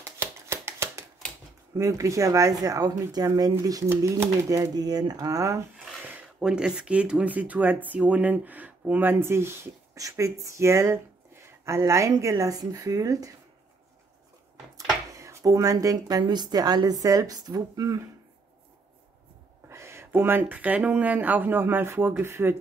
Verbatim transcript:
möglicherweise auch mit der männlichen Linie der D N A. Und es geht um Situationen, wo man sich speziell alleingelassen fühlt, wo man denkt, man müsste alles selbst wuppen, wo man Trennungen auch nochmal vorgeführt